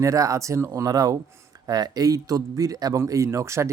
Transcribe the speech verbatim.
যারা আছেন ওনারাও এই তদবির এবং এই নকশাটি